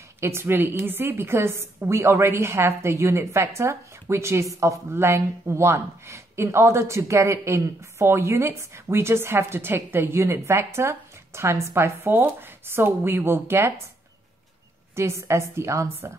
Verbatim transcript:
It's really easy because we already have the unit vector, which is of length one. In order to get it in four units, we just have to take the unit vector times by four. So we will get this as the answer.